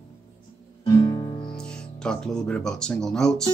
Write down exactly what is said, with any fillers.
Talked a little bit about single notes.